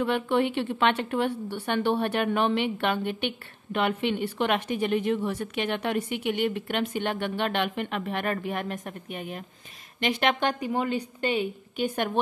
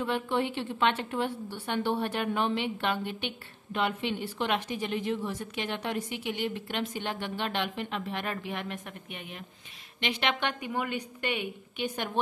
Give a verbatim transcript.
अक्टूबर को ही, क्योंकि पाँच अक्टूबर सन दो हज़ार नौ में गांगेटिक डॉल्फिन इसको राष्ट्रीय जलीय जीव घोषित किया जाता है और इसी के लिए विक्रमशिला गंगा डॉल्फिन अभ्यारण्य बिहार में स्थापित किया गया। नेक्स्ट आपका तिमोर लेस्ते के सर्वोच्च